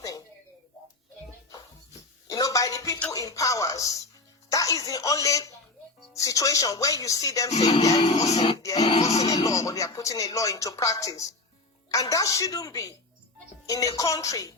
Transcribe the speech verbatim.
you know, by the people in powers. That is the only situation where you see them saying they are enforcing, they are enforcing a law or they are putting a law into practice. And that shouldn't be in a country